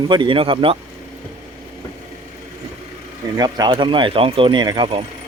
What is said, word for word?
พอดีเนาะครับเนาะเห็นครับสาวทำน้อยสองตัวนี่นะครับผม